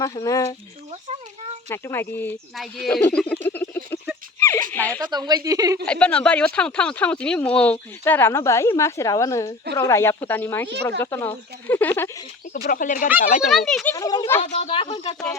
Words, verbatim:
nè này trong này đi này đi này tao tông quay đi ai bắt nó bắt nó thang thang thang chỉ mi mồ ta ra nó bấy mà sẽ ra nè bro ra ya puta ni mai bro joto no cái bro khaler gari ka lai